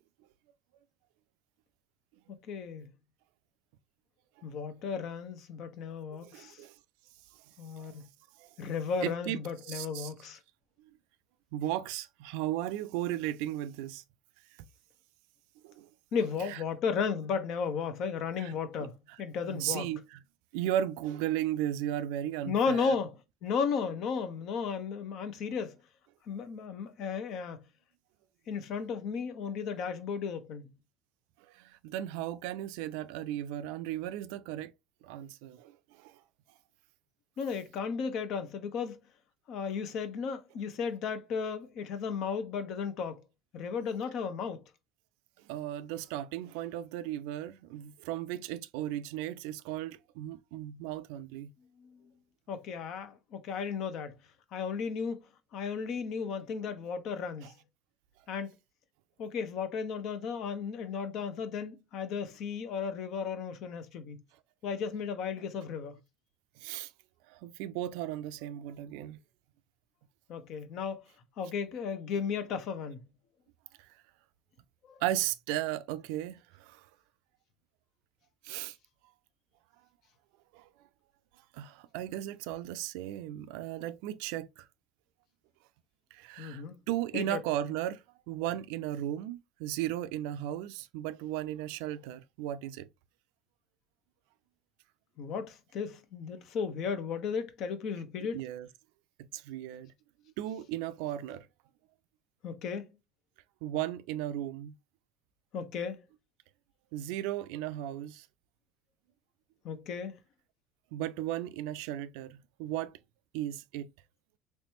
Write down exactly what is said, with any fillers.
Okay, water runs but never walks, or river It runs but never keeps walks. walks. How are you correlating with this? No, wa- water runs but never walks. Like running water, it doesn't walk. See, you are googling this. You are very No, unfair. no, no, no, no, no. I'm I'm serious. M- m- m- uh, uh, in front of me, only the dashboard is open. Then how can you say that a river? And river is the correct answer. No, no, it can't be the correct answer because uh, you said no. You said that uh, it has a mouth but doesn't talk. River does not have a mouth. Uh, the starting point of the river from which it originates is called m- m- mouth only. Okay, I, okay, I didn't know that. I only knew I only knew one thing that water runs. And okay, if water is not the answer, an- not the answer, then either sea or a river or an ocean has to be. So I just made a wild guess of river. We both are on the same boat again. Okay, now okay, g- uh, give me a tougher one. I st- uh, okay. I guess it's all the same. Uh, let me check. Mm-hmm. Two in Check a it. corner, one in a room, zero in a house, but one in a shelter. What is it? What's this? That's so weird. What is it? Can you please repeat it? Yes, it's weird. Two in a corner, Okay, one in a room, okay, zero in a house, okay. but one in a shelter. What is it?